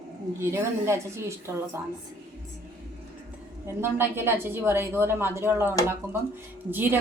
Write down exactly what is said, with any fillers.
ജീരകമൊന്നുമില്ല അച്ചച്ചിക്ക് ഇഷ്ടമുള്ള സാധനം. എന്തുണ്ടാക്കിയാലും അച്ചച്ചി പറയും ഇതുപോലെ മധുരമുള്ളത് ഉണ്ടാക്കുമ്പം ജീരകം